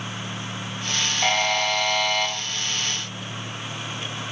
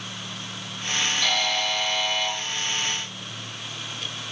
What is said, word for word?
(no speech)